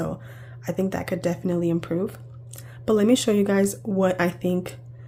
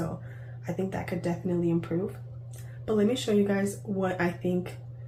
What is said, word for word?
So I think that could definitely improve. But let me show you guys what I think